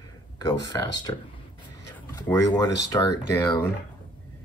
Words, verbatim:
go faster. We want to start down